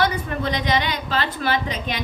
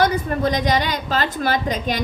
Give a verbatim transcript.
और इसमें बोला जा रहा है पांच मात्रक यानी